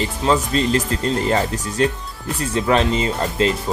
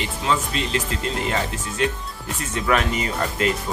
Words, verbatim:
it must be listed in the, yeah, this is it. This is the brand new update for